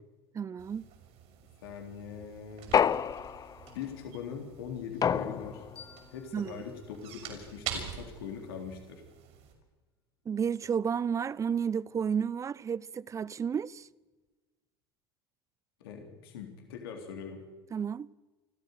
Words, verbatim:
Tamam. Saniye. Bir çobanın on yedi koyunu var. Hepsi Tamam. hariç dokuzu kaçmıştır. Kaç koyunu kalmıştır? Bir çoban var, on yedi koyunu var. Hepsi kaçmış. Ee, şimdi tekrar soruyorum. Tamam.